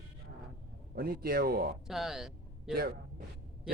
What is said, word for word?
อันนี้เจลเหรอใช่เจล